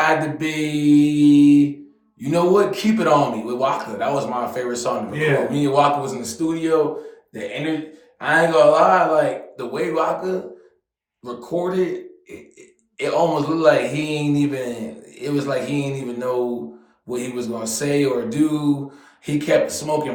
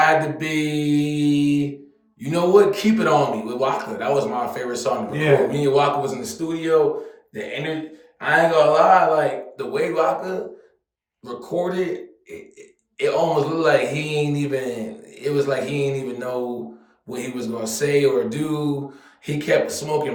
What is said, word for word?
Had to be, you know what? Keep It On Me with Waka. That was my favorite song to record. Yeah. Me and Waka was in the studio. The energy, I ain't gonna lie, like the way Waka recorded, it, it, it almost looked like he ain't even, it was like he ain't even know what he was gonna say or do. He kept smoking